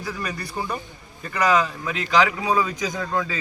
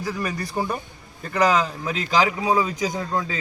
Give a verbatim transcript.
మేము తీసుకుంటాం. ఇక్కడ మరి కార్యక్రమంలో విచ్చేసినటువంటి